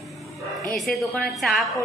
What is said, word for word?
এসে দোকানে চা